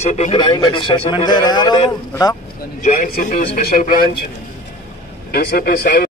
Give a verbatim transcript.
City Crime Administration Junior City Special Branch D C P South